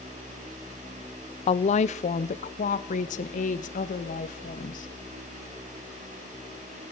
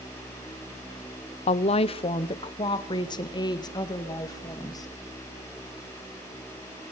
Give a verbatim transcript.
a life form that cooperates and aids other life forms.